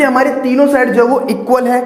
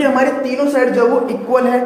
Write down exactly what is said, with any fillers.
हमारे तीनों साइड जो है वो इक्वल है,